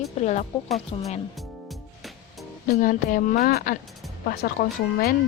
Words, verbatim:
perilaku konsumen dengan tema pasar konsumen